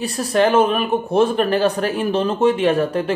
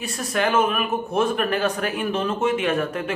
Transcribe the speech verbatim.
इस cell organelle को खोज करने का श्रेय इन दोनों को ही दिया जाता है।